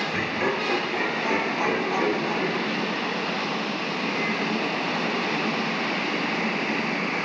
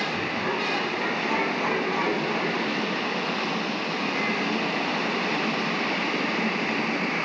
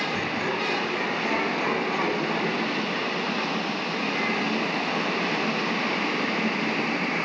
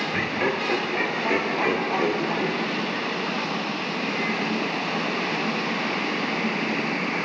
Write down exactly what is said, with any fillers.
(no speech)